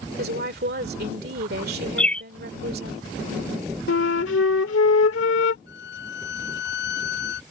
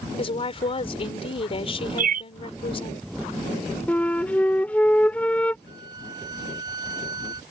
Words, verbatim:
His wife was, indeed, as she had been represented.